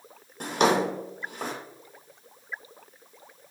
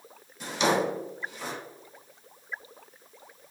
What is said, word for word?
(no speech)